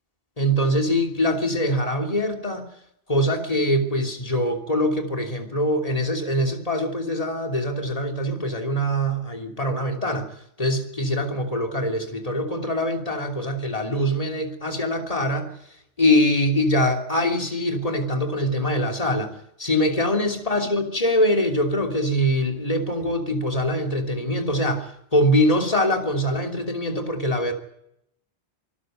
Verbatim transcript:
Entonces sí la quise dejar abierta, cosa que pues yo coloque, por ejemplo, en ese, en ese espacio pues de esa, de esa tercera habitación pues hay una, hay para una ventana. Entonces quisiera como colocar el escritorio contra la ventana, cosa que la luz me dé hacia la cara y, y ya ahí sí ir conectando con el tema de la sala. Si me queda un espacio chévere, yo creo que si le pongo tipo sala de entretenimiento, o sea, combino sala con sala de entretenimiento porque la verdad